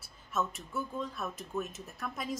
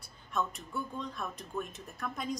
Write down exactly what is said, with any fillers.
how to Google, how to go into the company's